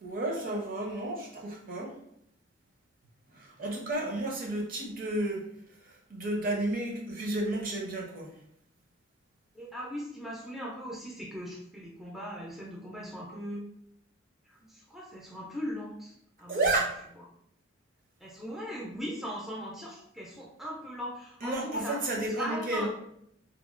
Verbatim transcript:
Ouais, ça va, non, je trouve pas. En tout cas, moi, c'est le type de, de, d'animé visuellement que j'aime bien, quoi. Et ah oui, ce qui m'a saoulé un peu aussi, c'est que je trouve que les combats, les scènes de combat, elles sont un peu. Je crois qu'elles sont un peu lentes, à mon avis, tu vois. Elles sont, ouais, oui, sans, sans mentir, je trouve qu'elles sont un peu lentes. En Non, tout en fait, cas, ça dépend à la lesquels. fin.